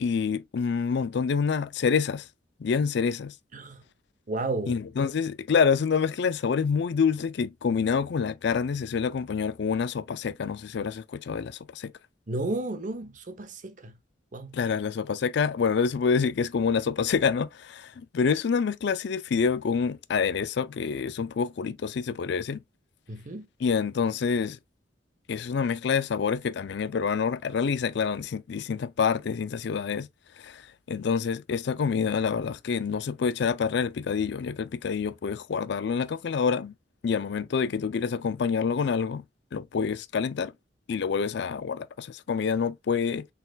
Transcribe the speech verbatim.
y un montón de unas cerezas, llevan cerezas. Y Wow. entonces, claro, es una mezcla de sabores muy dulce que combinado con la carne se suele acompañar con una sopa seca. No sé si habrás escuchado de la sopa seca. No, no, sopa seca. Wow. Claro, la sopa seca, bueno, no se puede decir que es como una sopa seca, ¿no? Pero es una mezcla así de fideo con un aderezo que es un poco oscurito, sí se podría decir. Y entonces es una mezcla de sabores que también el peruano realiza, claro, en dis- distintas partes, distintas ciudades. Entonces, esta comida, la verdad es que no se puede echar a perder el picadillo, ya que el picadillo puedes guardarlo en la congeladora y al momento de que tú quieras acompañarlo con algo, lo puedes calentar y lo vuelves a guardar. O sea, esa comida no puede